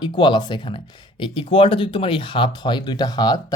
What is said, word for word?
Equal আছে এখানে। এই ইকুয়ালটা যদি তোমার এই হাত হয়, দুইটা হাত,